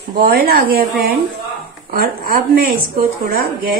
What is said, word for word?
Boil आ गया friend. और अब मैं इसको थोड़ा गैस